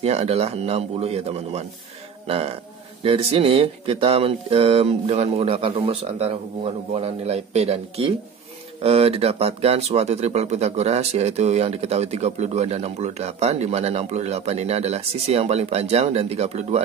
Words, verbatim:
adalah enam puluh ya teman-teman. Nah, dari sini kita men, e, dengan menggunakan rumus antara hubungan-hubungan nilai P dan Q e, didapatkan suatu triple Pythagoras, yaitu yang diketahui tiga puluh dua dan enam puluh delapan, di mana enam puluh delapan ini adalah sisi yang paling panjang dan tiga puluh dua